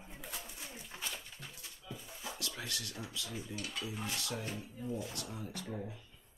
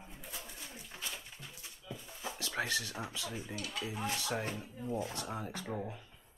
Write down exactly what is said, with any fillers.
This place is absolutely insane. What an explore.